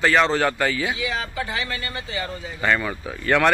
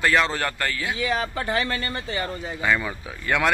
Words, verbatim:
तैयार हो जाता है ये ये आपका ढाई महीने में तैयार हो जाएगा। ढाई महीने। ये हमारे